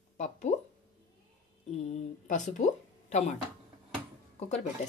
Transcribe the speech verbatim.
పప్పు, పసుపు, టమాటా కుక్కర్ పెట్టేస్తాను.